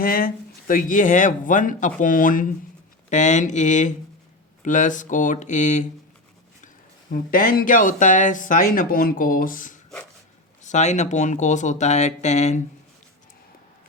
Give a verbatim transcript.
है तो ये है one upon ten A plus cot A. Ten क्या होता है? साइन अपॉन कोस, साइन अपॉन कोस होता है टेन।